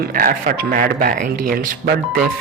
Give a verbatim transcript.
effort made by Indians, but they